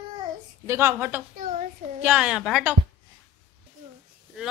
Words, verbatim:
दिखाओ, हटो। क्या है यहाँ पे, हटो।